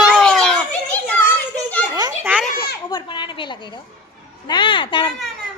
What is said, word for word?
તારે ઓવર પણ આને પેલા કર્યો ના તારા